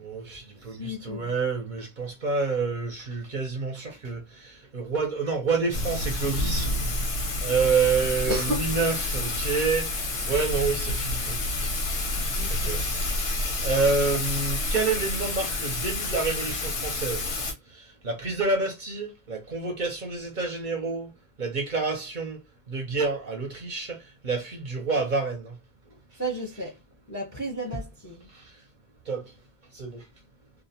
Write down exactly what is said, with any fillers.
Oh, Philippe Auguste, ouais, mais je pense pas. Euh, je suis quasiment sûr que euh, roi, de, non, roi des Francs, c'est Clovis. Euh, Louis neuf, ok. Ouais, non, oui, c'est Philippe Auguste. Okay. Euh, quel événement marque le début de la Révolution française? La prise de la Bastille, la convocation des États généraux, la déclaration de guerre à l'Autriche, la fuite du roi à Varennes. Ça, je sais. La prise de la Bastille. Top, c'est bon.